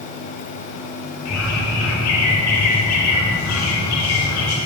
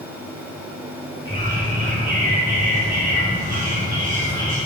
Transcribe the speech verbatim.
(no speech)